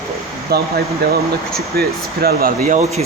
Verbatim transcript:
Downpipe'ın devamında küçük bir spiral vardı. Ya o